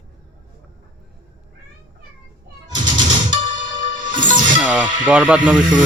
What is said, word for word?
বরবাদ movie শুরু